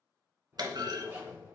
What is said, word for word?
(no speech)